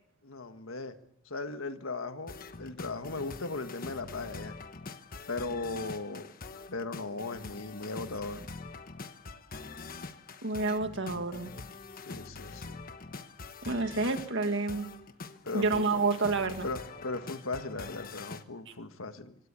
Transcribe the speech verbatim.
No, hombre, o sea, el, el trabajo, el trabajo me gusta por el tema de la paga, ya. Pero, pero no, es muy, muy agotador. Muy agotador. Sí, sí, sí. Bueno, ese es el problema. Pero Yo no me full- agoto, la verdad. pero, pero es full fácil, la verdad, el trabajo es full, full fácil.